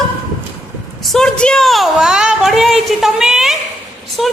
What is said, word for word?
ସୂର୍ଯ୍ୟ ବା ବଢିଆ ହେଇଛି ତମେ